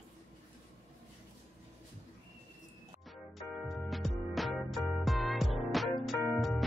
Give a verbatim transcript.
(no speech)